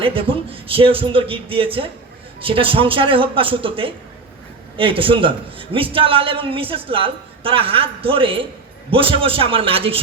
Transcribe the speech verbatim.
দেখুন সেও সুন্দর গিফট দিয়েছে, সেটা সংসারে হোক বা সুতোতে। এই তো সুন্দর। মিস্টার লাল এবং মিসেস লাল তারা হাত ধরে বসে বসে আমার ম্যাজিক